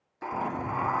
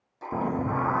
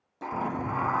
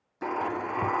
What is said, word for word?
(no speech)